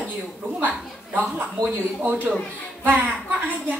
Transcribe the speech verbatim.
nhiều, đúng không ạ? Đó là môi trường môi trường. Và có ai dám